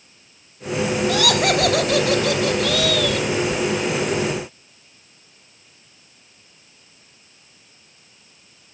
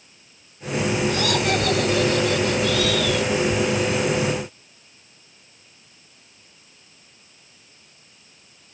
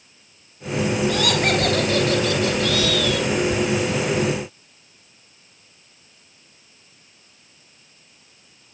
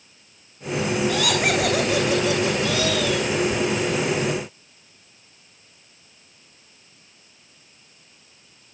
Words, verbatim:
(no speech)